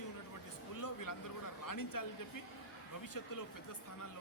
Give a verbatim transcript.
ఉన్నటువంటి స్కూల్లో వీళ్ళందరూ కూడా రాణించాలని చెప్పి భవిష్యత్తులో పెద్ద స్థానాల్లో